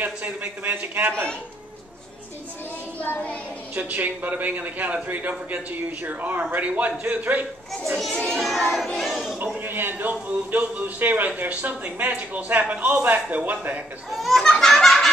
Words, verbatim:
Say to make the magic happen. Cha-ching, bada bing. Cha-ching, bada bing. On the count of three, don't forget to use your arm. Ready? One, two, three. Cha-ching, bada bing. Open your hand. Don't move. Don't move. Stay right there. Something magical has happened. All back there. What the heck is that?